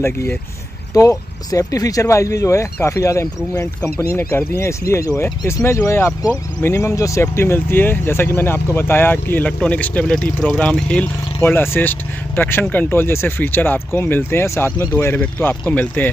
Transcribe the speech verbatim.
लगी है। तो सेफ्टी फीचर वाइज भी जो है काफ़ी ज़्यादा इम्प्रूवमेंट कंपनी ने कर दी है, इसलिए जो है इसमें जो है आपको मिनिमम जो सेफ्टी मिलती है, जैसा कि मैंने आपको बताया कि electronic stability program, hill hold assist, traction control जैसे फीचर आपको मिलते हैं, साथ में दो एयरबैग तो आपको मिलते हैं।